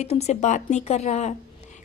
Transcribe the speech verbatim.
तुमसे बात नहीं कर रहा,